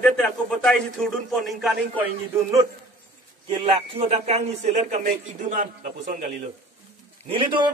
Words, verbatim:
Dete aku betai si tudun pon ingkaning ko ingi dunut kilak tu ada kang ni seler kame iduman la puson galilo nilito